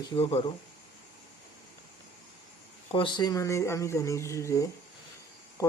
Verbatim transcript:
লিখিব পাৰো cos মানে আমি জানিছো যে